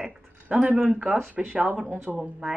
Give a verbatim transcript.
Dan hebben we een kast speciaal van onze hond Maya.